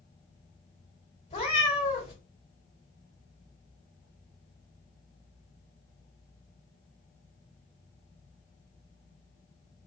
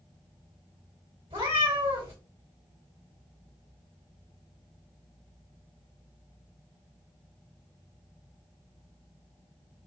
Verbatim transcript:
(no speech)